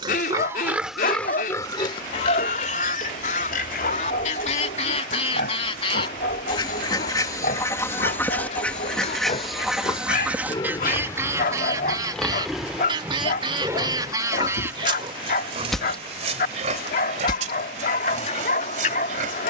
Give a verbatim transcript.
(no speech)